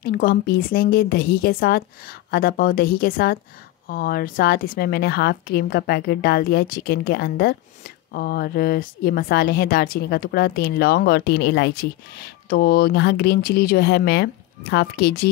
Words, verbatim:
इनको हम पीस लेंगे दही के साथ, आधा पाव दही के साथ, और साथ इसमें मैंने हाफ़ क्रीम का पैकेट डाल दिया है चिकन के अंदर। और ये मसाले हैं दालचीनी का टुकड़ा, तीन लौंग और तीन इलायची। तो यहाँ ग्रीन चिली जो है मैं हाफ़ के जी